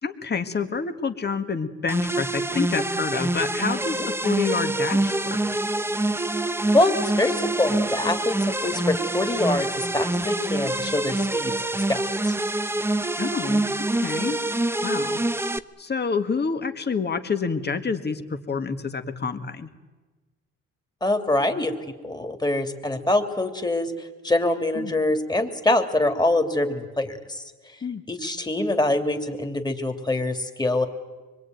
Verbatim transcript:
Okay, so vertical jump and bench press, I think I've heard of, but how does the forty yard dash work? Well, it's very simple. The athletes simply sprint forty yards as fast as they can to show their speed to the scouts. Oh, okay. Wow. So, who actually watches and judges these performances at the combine? A variety of people. There's N F L coaches, general Hmm. managers, and scouts that are all observing the players. Hmm. Each team evaluates an individual player's skill